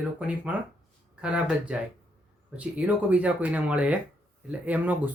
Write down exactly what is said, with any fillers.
એ લોકોની પણ ખરાબ જ જાય, પછી એ લોકો બીજા કોઈને મળે એટલે એમનો ગુસ્સો